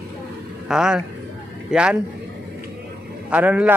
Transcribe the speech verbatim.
Ha? Yan? Ano na lang?